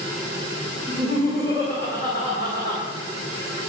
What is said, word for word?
(no speech)